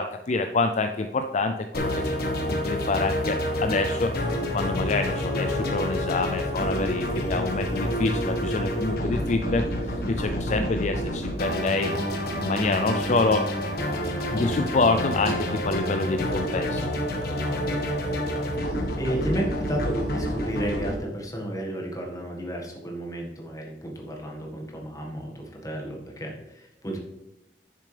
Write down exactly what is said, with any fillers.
capire quanto è anche importante quello che devi fare anche adesso, quando magari non so, sei super un esame, fa una verifica, un momento difficile, ha bisogno comunque di feedback, io cerco sempre di esserci per lei in maniera non solo di supporto ma anche tipo a livello di ricompensa. E ti è mai capitato di scoprire che altre persone magari lo ricordano diverso quel momento, magari appunto parlando con tua mamma o tuo fratello, perché appunto